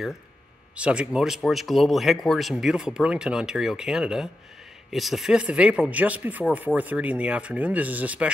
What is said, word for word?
here. Subject Motorsports Global Headquarters in beautiful Burlington, Ontario, Canada. It's the fifth of April, just before four thirty in the afternoon. This is a special